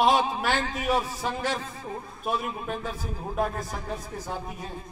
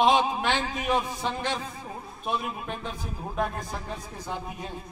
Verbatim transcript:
बहुत मेहनती और संघर्ष चौधरी भूपेंद्र सिंह हुड्डा के संघर्ष के साथी हैं।